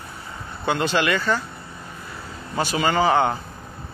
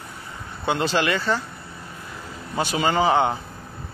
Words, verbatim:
Cuando se aleja, más o menos a